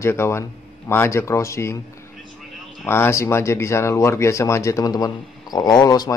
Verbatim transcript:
aja kawan, Maja crossing, masih Maja di sana, luar biasa Maja teman-teman, kok lolos Maja.